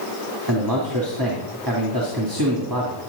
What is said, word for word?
And the monstrous thing, having thus consumed the body,